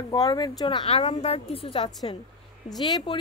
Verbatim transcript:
গরমের জন্য আরামদায়ক কিছু চাচ্ছেন, যে